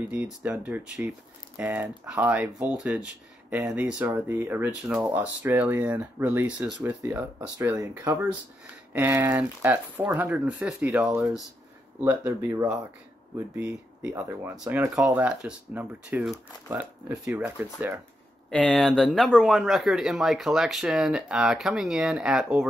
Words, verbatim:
Deeds done dirt cheap and high voltage, and these are the original Australian releases with the uh, Australian covers. And at four hundred fifty dollars, Let There Be Rock would be the other one. So I'm going to call that just number two, but a few records there. And the number one record in my collection, uh, coming in at over